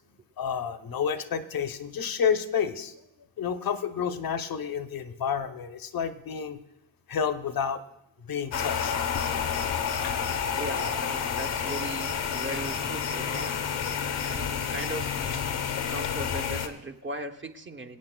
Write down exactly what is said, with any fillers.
Uh, no expectation, just share space. You know, comfort grows naturally in the environment. It's like being held without being touched. Yeah, I mean that's very very true. You know, the kind of comfort that doesn't require fixing anything.